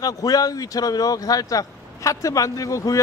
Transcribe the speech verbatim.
약간 고양이 위처럼 이렇게 살짝 하트 만들고 그 위에